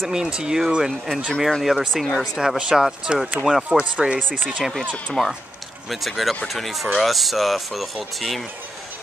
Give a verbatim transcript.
What does it mean to you and, and Jameer and the other seniors to have a shot to, to win a fourth straight A C C championship tomorrow? It's a great opportunity for us, uh, for the whole team.